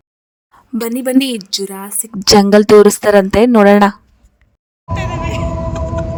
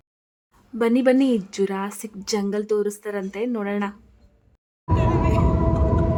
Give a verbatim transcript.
ಬನ್ನಿ ಬನ್ನಿ Jurassic jungle ತೋರಿಸ್ತಾರಂತೆ, ನೋಡೋಣ.